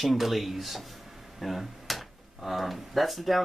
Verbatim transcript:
Chingalese, you know. Um, that's the down.